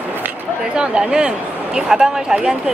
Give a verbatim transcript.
그래서 나는 이 가방을 자기한테